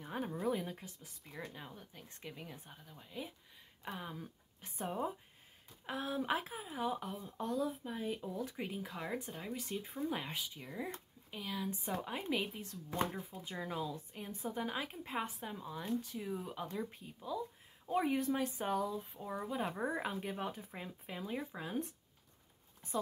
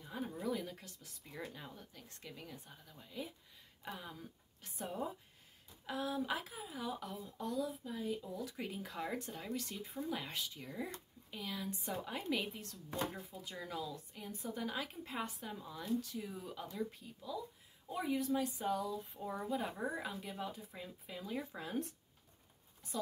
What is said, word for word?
on. I'm really in the Christmas spirit now that Thanksgiving is out of the way. Um, so um, I got out all, all of my old greeting cards that I received from last year. And so I made these wonderful journals. And so then I can pass them on to other people or use myself or whatever, um, give out to fam family or friends.